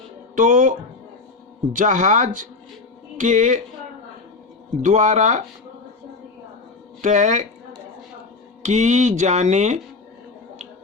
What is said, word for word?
तो जहाज के द्वारा तय की जाने